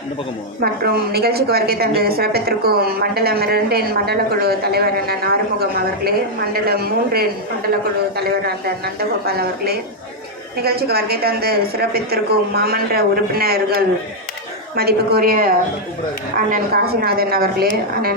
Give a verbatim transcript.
மற்றும் நிகழ்ச்சிக்கு வருகை தந்து சிறப்பித்திருக்கும் மண்டலம் இரண்டின் மண்டல குழு தலைவர் அண்ணன் ஆறுமுகம் அவர்களே, மண்டலம் மூன்றின் மண்டல குழு தலைவர் அண்ணன் நந்தகோபால் அவர்களே, நிகழ்ச்சிக்கு வருகை தந்து சிறப்பித்திருக்கும் மாமன்ற உறுப்பினர்கள் மதிப்புக்குரிய அண்ணன் காசிநாதன் அவர்களே, அண்ணன்